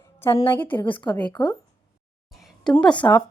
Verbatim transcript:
ಚೆನ್ನಾಗಿ ತಿರುಗಿಸ್ಕೋಬೇಕು. ತುಂಬ ಸಾಫ್ಟ್